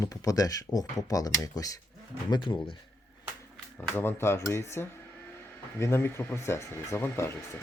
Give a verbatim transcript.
Ну попадеш. Ох, попали ми якось. Вмикнули. Завантажується. Він на мікропроцесорі. Завантажився.